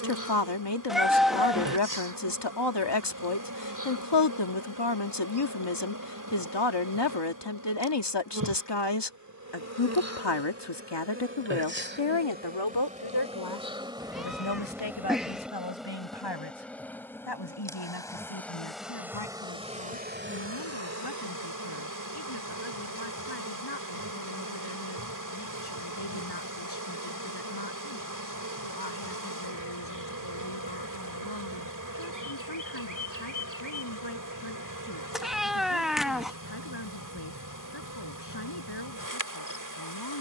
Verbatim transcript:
Her father made the most guarded references to all their exploits and clothed them with garments of euphemism. His daughter never attempted any such disguise. A group of pirates was gathered at the rail, staring at the rowboat through their glasses. There was no mistake about these fellows being pirates. That was easy enough to see from their clear, bright blue clothes and the number of weapons they carried, even if the ugly black flag had not been floating over their heads. Naturally, they did not wish Egypt to that not English. I have every reason to believe they were all lonely, dressed in some kind of tight, green and white striped suit. Tied around his waist, they're full of shiny barrels of